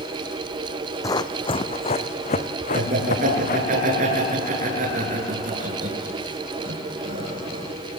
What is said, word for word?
(no speech)